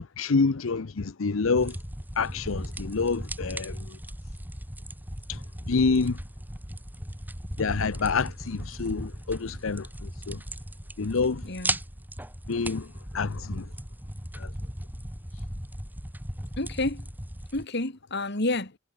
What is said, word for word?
true junkies. They love actions. They love um, being. They are hyperactive. So all those kind of things. So they love Yeah. being active. That's Okay. Okay. Um. Yeah.